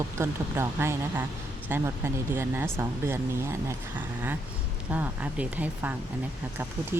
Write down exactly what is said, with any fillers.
ทบต้นทบดอกให้นะคะใช้หมดภายในเดือนนะสองเดือนนี้นะคะก็อัปเดตให้ฟังนะคะกับผู้ที่